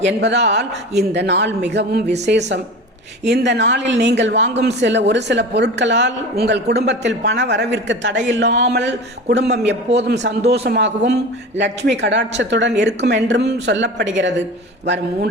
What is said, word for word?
என்பதால் இந்த நாள் மிகவும் விசேஷம். இந்த நாளில் நீங்கள் வாங்கும் சில ஒரு சில பொருட்களால் உங்கள் குடும்பத்தில் பண வரவிற்கு தடையில்லாமல் குடும்பம் எப்போதும் சந்தோஷமாகவும் லட்சுமி கடாட்சத்துடன் இருக்கும் என்றும் சொல்லப்படுகிறது. வரும்